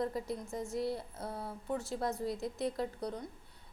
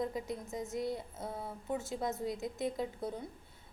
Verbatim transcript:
कटिंगचा जे पुढची बाजू येते ते कट करून